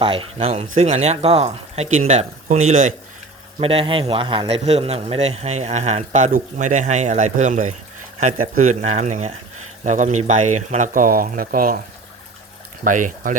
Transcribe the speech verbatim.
ไปนะครับผมซึ่งอันเนี้ยก็ให้กินแบบพวกนี้เลยไม่ได้ให้หัวอาหารอะไรเพิ่มนะไม่ได้ให้อาหารปลาดุกไม่ได้ให้อะไรเพิ่มเลยให้แต่พืชน้ำอย่างเงี้ยแล้วก็มีใบมะละกอแล้วก็ใบ